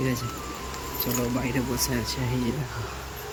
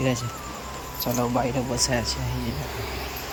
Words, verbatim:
ঠিক আছে, চলো বাইরে বসে আছে, এই যে দেখো